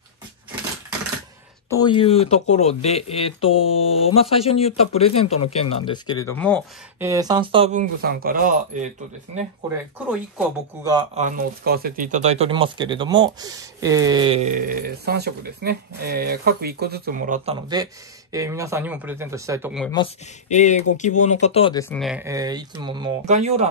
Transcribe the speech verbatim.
というところで、えっと、まあ、最初に言ったプレゼントの件なんですけれども、えー、サンスター文具さんから、えっとですね、これ、黒いっこは僕が、あの、使わせていただいておりますけれども、えー、さんしょくですね、えー、各いっこずつもらったので、えー、皆さんにもプレゼントしたいと思います。えー、ご希望の方はですね、えー、いつもの概要欄